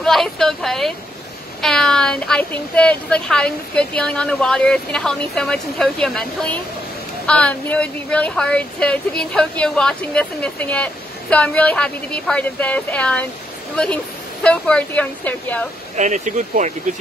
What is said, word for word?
but I still could. And I think that just like having this good feeling on the water is going to help me so much in Tokyo mentally. Um, you know, it would be really hard to, to be in Tokyo watching this and missing it. So I'm really happy to be a part of this and looking so forward to going to Tokyo. And it's a good point because